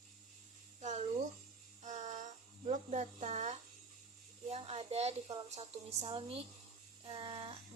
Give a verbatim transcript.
Lalu uh, blok data yang ada di kolom satu, misal nih uh,